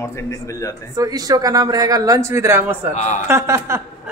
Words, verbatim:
North Indian मिल जाते हैं। तो इस शो का नाम रहेगा लंच विद रैमो सर।